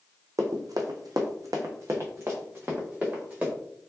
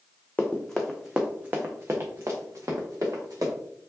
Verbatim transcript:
(no speech)